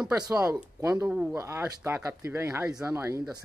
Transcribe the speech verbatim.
Pessoal, quando a estaca estiver enraizando ainda,